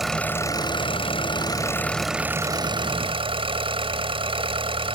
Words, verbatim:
(no speech)